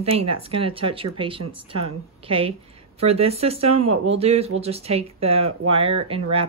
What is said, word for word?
thing that's going to touch your patient's tongue. Okay. For this system, what we'll do is we'll just take the wire and wrap